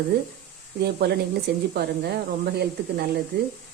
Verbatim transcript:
இதே போல் நீங்களும் செஞ்சு பாருங்கள், ரொம்ப ஹெல்த்துக்கு நல்லது.